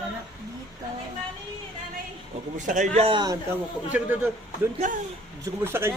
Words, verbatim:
Sarap dito. O, kumusta kayo dyan? Kamu, kumusta kayo doon? Doon ka. Kumusta kayo